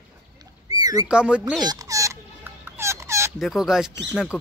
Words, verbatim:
You come with me. देखो guys कितना